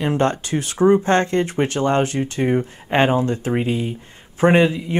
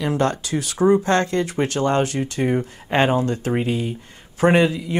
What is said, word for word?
M dot two screw package, which allows you to add on the three D printed